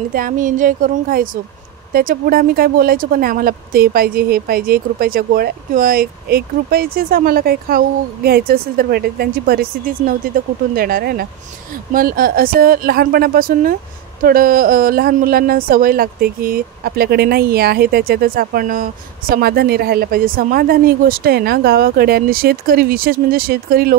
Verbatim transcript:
ते आम्ही एन्जॉय करून खायचो. त्याच्या पुढे आम्ही काय बोलायचो पण नाही, आम्हाला ते पाहिजे हे पाहिजे. एक रुपयाच्या गोळ्या किंवा एक एक रुपयाचेच आम्हाला काही खाऊ घ्यायचं असेल तर भेटायचं. त्यांची परिस्थितीच नव्हती तर कुठून देणार आहे ना. मग असं लहानपणापासून थोडं लहान मुलांना सवय लागते की आपल्याकडे नाही आहे त्याच्यातच आपण समाधानी राहायला पाहिजे. समाधान ही गोष्ट आहे ना गावाकडे, आणि शेतकरी विशेष म्हणजे शेतकरी लोक